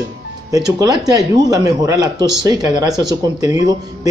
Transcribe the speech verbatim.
El chocolate ayuda a mejorar la tos seca gracias a su contenido de